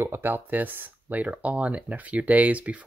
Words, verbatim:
about this later on in a few days before